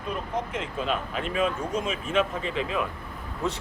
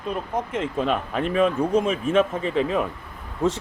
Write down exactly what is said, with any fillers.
꺾여 있거나 아니면 요금을 미납하게 되면